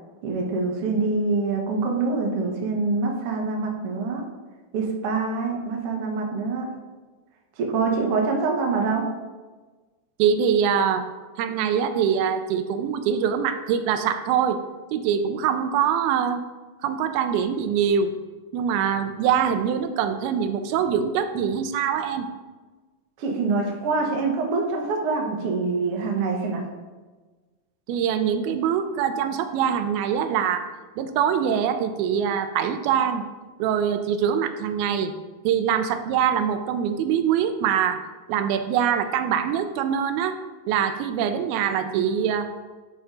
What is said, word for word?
Chị phải thường xuyên đi cung cấp nước, rồi thường xuyên massage da mặt nữa, đi spa ấy, massage da mặt nữa. Chị có chị có chăm sóc da mặt không? Chị thì uh, hàng ngày á, thì uh, chị cũng chỉ rửa mặt thiệt là sạch thôi, chứ chị cũng không có uh, không có trang điểm gì nhiều. Nhưng mà da hình như nó cần thêm những một số dưỡng chất gì hay sao á em? Chị thì nói qua cho em các bước chăm sóc da của chị hàng ngày xem nào. Thì uh, những cái bước uh, chăm sóc da hàng ngày á, là đến tối về á, thì chị uh, tẩy trang, rồi chị rửa mặt hàng ngày. Thì làm sạch da là một trong những cái bí quyết mà làm đẹp da là căn bản nhất, cho nên á là khi về đến nhà là chị